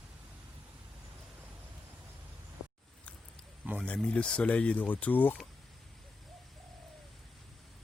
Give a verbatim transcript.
Mon ami le soleil est de retour.